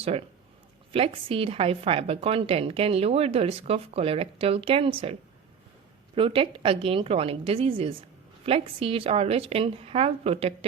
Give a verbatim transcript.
Sorry. Flaxseed high fiber content can lower the risk of colorectal cancer. Protect against chronic diseases. Flax seeds are rich in health protective